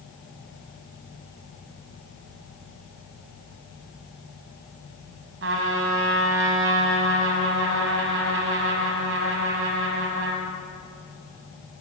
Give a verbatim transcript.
(no speech)